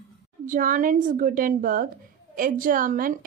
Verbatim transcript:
Johannes Gutenberg, a German